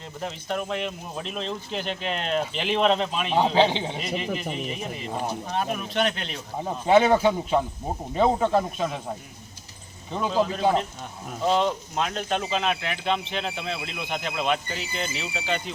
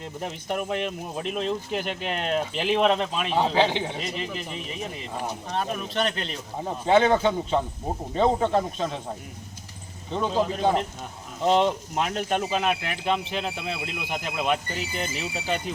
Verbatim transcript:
બધા વિસ્તારોમાં વડીલો એવું જ કહે છે કે પહેલી વાર અમે પાણી નુકસાન પહેલી વખત પહેલી વખત નુકસાન મોટું નેવું ટકા નુકસાન છે સાહેબ ખેડૂતો બિચારા. માંડલ તાલુકાના ટ્રેન્ટ ગામ છે ને તમે વડીલો સાથે આપણે વાત કરી કે નેવું ટકાથી